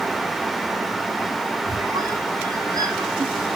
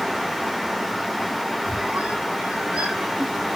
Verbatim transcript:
(no speech)